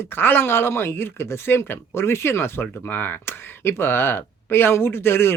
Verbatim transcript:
காலங்காலமாக இருக்குது. Same time ஒரு விஷயம் நான் சொல்லட்டுமா, இப்போ இப்போ என் வீட்டு தெரு